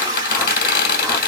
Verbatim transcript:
(no speech)